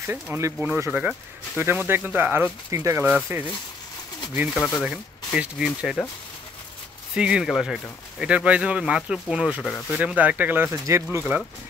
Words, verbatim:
আছে অনলি পনেরোশো টাকা। তো এটার মধ্যে কিন্তু আরও তিনটা কালার আছে। এই যে গ্রিন কালারটা দেখেন, পেস্ট গ্রিন শাড়িটা, সি গ্রিন কালার শাড়িটা, এটার প্রাইস হবে মাত্র পনেরোশো টাকা। তো এটার মধ্যে আরেকটা কালার আছে জেড ব্লু কালার,